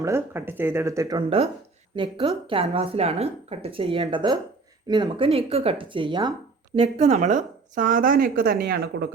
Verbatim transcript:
നമ്മൾ കട്ട് ചെയ്തെടുത്തിട്ടുണ്ട്. Neck ക്യാൻവാസിലാണ് cut ചെയ്യേണ്ടത്. ഇനി നമുക്ക് നെക്ക് കട്ട് ചെയ്യാം. നെക്ക് നമ്മൾ സാധാ നെക്ക് തന്നെയാണ് കൊടുക്കുന്നത്.